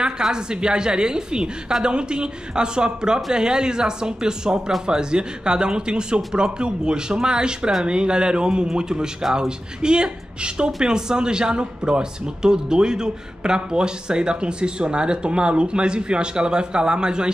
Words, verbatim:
a casa, você viajaria, enfim, cada um tem a sua própria realização pessoal pra fazer, cada um tem o seu próprio gosto, mas pra mim, galera, eu amo muito meus carros e estou pensando já no próximo. Tô doido pra Porsche sair da concessionária, tô maluco, mas enfim, eu acho que ela vai ficar lá mais umas